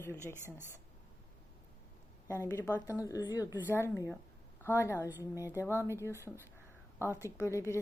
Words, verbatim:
üzüleceksiniz. Yani bir baktınız üzüyor, düzelmiyor. Hala üzülmeye devam ediyorsunuz. Artık böyle birisi